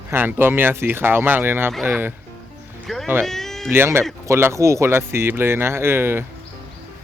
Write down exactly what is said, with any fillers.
ห่านตัวเมียสีขาวมากเลยนะครับเออก็แบบเลี้ยงแบบคนละคู่คนละสีเลยนะเออ